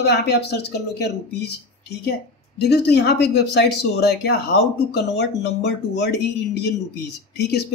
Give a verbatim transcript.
अब यहाँ पे आप सर्च कर लो क्या रुपीज, ठीक है। देखो तो यहाँ पे एक वेबसाइट शो हो रहा है क्या, how to convert number two word in Indian rupees, ठीक है। इस